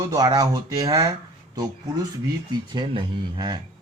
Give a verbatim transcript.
द्वारा होते हैं तो पुरुष भी पीछे नहीं है।